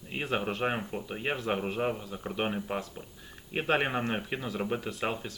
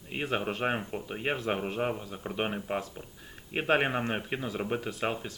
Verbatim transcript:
і загружаємо фото. Я ж загружав закордонний паспорт. І далі нам необхідно зробити селфі